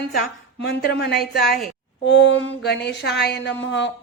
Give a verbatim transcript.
मंत्र म्हणायचा आहे. ओम गणेशाय नमः.